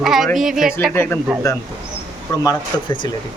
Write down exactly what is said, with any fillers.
হ্যাঁ বিএভি একটা একদম দুর্দান্ত, পুরো মারাত্মক ফ্যাসিলিটি।